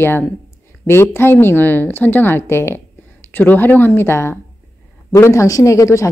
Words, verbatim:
위한 매입 타이밍을 선정할 때 주로 활용합니다. 물론 당신에게도